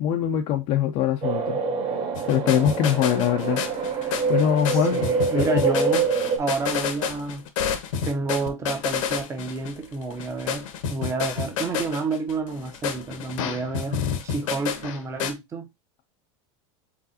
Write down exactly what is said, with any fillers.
Muy, muy, muy complejo todo el asunto. Pero esperemos que mejore, la verdad. Bueno, Juan, Mira, yo ahora voy a... Tengo otra película pendiente que me voy a ver. Me voy a ver... No me quiero una película, no una serie, perdón. Me voy a ver She-Hulk, que no me la he visto.